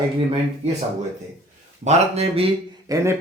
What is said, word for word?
Agreement ये सब हुए थे। भारत ने भी एन ए